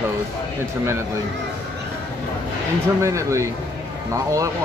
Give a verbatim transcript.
Intermittently. Intermittently. Not all at once.